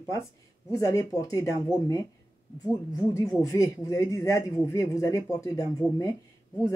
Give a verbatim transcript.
passe, vous allez porter dans vos mains, vous, vous dites vos vœux, vous avez déjà dit vos vœux, vous allez porter dans vos mains, vous